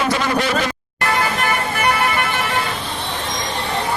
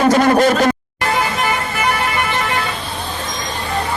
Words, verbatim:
కోరుతున్నాం.